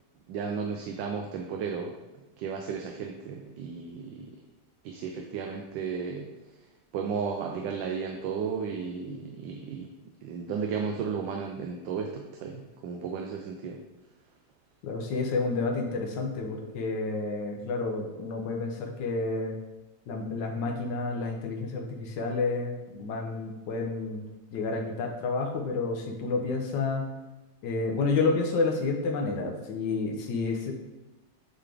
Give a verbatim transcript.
Ya no necesitamos temporeros, ¿qué va a hacer esa gente? Y, y si efectivamente podemos aplicar la I A en todo y, y, y dónde quedamos nosotros los humanos en, en todo esto, ¿sabes? Como un poco en ese sentido. Claro, sí, ese es un debate interesante porque, claro, uno puede pensar que la- las máquinas, las inteligencias artificiales van, pueden llegar a quitar trabajo, pero si tú lo piensas, eh, bueno, yo lo pienso de la siguiente manera, si, si,